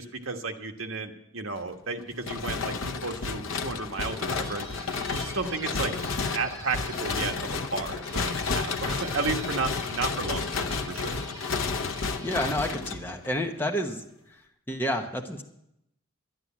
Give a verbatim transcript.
just because like you didn't, you know, that because you went like close to two hundred miles or whatever. I just don't think it's like that practical yet of a car. At least for not not for long. Yeah, no, I could see that, and it, that is, yeah, that's